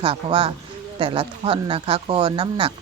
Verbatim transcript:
ค่ะเพราะว่าแต่ละท่อนนะคะก็น้ำหนัก